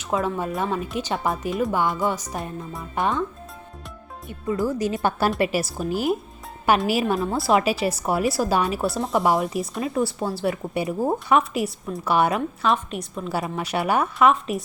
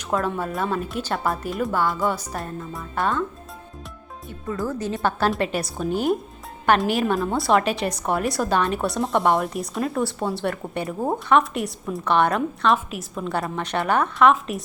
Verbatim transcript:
వేయించుకోవడం వల్ల మనకి చపాతీలు బాగా వస్తాయన్నమాట. ఇప్పుడు దీన్ని పక్కన పెట్టేసుకుని పన్నీర్ మనము సాటే చేసుకోవాలి. సో దానికోసం ఒక బౌల్ తీసుకుని టూ స్పూన్స్ వరకు పెరుగు, హాఫ్ టీ స్పూన్ కారం, half tea spoon garam masala, half tea